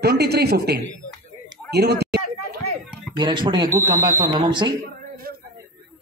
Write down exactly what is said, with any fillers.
twenty-three fifteen. We are expecting a good comeback from M M C.